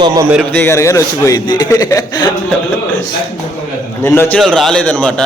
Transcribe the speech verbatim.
అమ్మ మెరుపు దిగారు కానీ వచ్చిపోయింది. నిన్న వచ్చిన వాళ్ళు రాలేదనమాట.